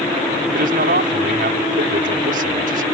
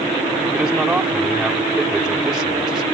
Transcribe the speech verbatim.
It is not often we have the privilege of listening to